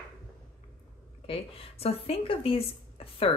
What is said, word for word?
Okay, so think of these thirds.